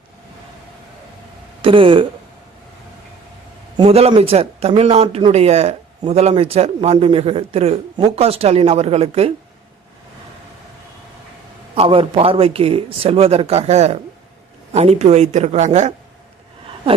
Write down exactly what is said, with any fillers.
திரு முதலமைச்சர், தமிழ்நாட்டினுடைய முதலமைச்சர் மாண்புமிகு திரு மு க ஸ்டாலின் அவர்களுக்கு அவர் பார்வைக்கு செல்வதற்காக அனுப்பி வைத்திருக்கிறாங்க.